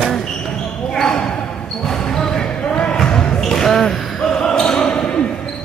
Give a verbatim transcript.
Uh.